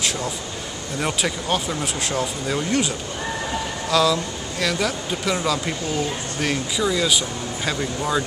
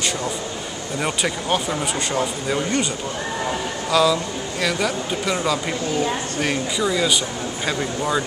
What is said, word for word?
shelf, and they'll take it off their missile shelf and they'll use it. Um, and that depended on people being curious and having large